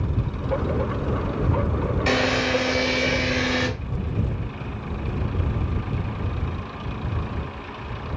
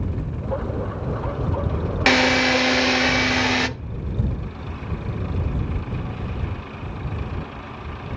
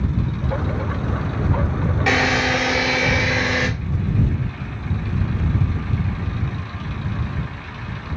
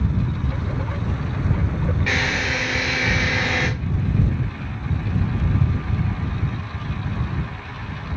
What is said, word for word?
(no speech)